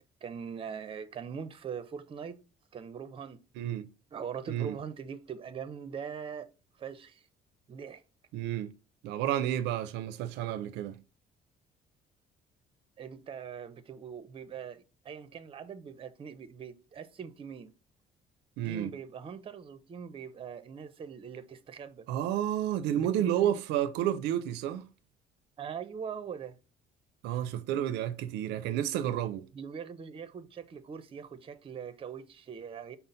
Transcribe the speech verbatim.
كان آه، كان مود في فورتنايت، كان بروب هانت. امم حوارات البروب امم هانت دي بتبقى جامدة فشخ، ضحك. امم ده عباره عن ايه بقى؟ عشان ما سمعتش عنها قبل كده. انت بتبقوا بيبقى ايا كان العدد، بيبقى اتنين- بي- بيتقسم تيمين. تيم امم بيبقى هانترز، وتيم بيبقى الناس ال- اللي بتستخبى. اه، دي المود اللي هو بتنزل. في كول اوف ديوتي صح؟ ايوه هو ده. اه، شفت له فيديوهات كتيره، كان نفسي اجربه. اللي بياخد ياخد شكل كرسي، ياخد شكل كاوتش،